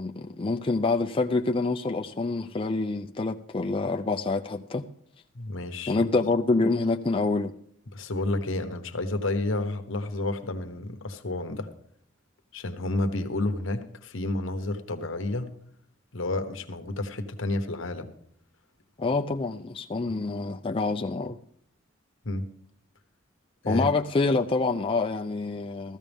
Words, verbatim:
ممكن بعد الفجر كده نوصل أسوان خلال تلات ولا أربع ساعات حتى، ماشي. ونبدأ برضو اليوم هناك من أوله. بس بقول لك ايه، انا مش عايز اضيع لحظة واحدة من اسوان ده، عشان هما بيقولوا هناك في مناظر طبيعية اللي هو مش موجودة في حتة تانية في العالم. اه طبعا أسوان آه، حاجة عظمة أوي. مم. آه، ومعبد فيلة طبعا اه يعني